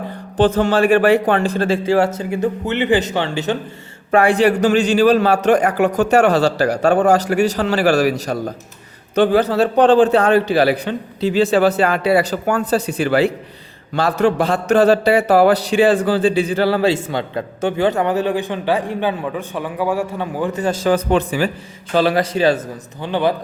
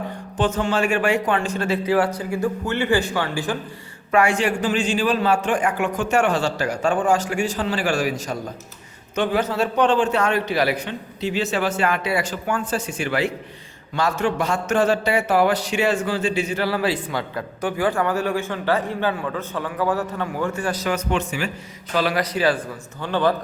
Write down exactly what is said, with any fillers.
প্রথম মালিকের বাইক কন্ডিশনে দেখতে পাচ্ছেন কিন্তু ফুলি ফ্রেশ কন্ডিশন, প্রাইস একদম রিজনেবল, মাত্র এক লক্ষ তেরো হাজার টাকা। তারপর আসলে কিছু সম্মানী করা যাবে ইনশাল্লাহ। তো ভিউয়ার্স, আমাদের পরবর্তী আরও একটি কালেকশন টিভিএস অ্যাপাচি আরটিআর একশো পঞ্চাশ সিসির বাইক, মাত্র বাহাত্তর হাজার টাকায়, তাও আবার সিরাজগঞ্জের ডিজিটাল নাম্বার স্মার্ট কার্ড। তো ভিউয়ার্স, আমাদের লোকেশনটা ইমরান মোটর, সলঙ্গা বাজার থানা, মুহূর্তে চারশো পশ্চিমে, সলঙ্গা সিরাজগঞ্জ। ধন্যবাদ।